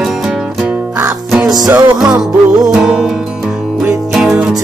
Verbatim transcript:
I feel so humble with you.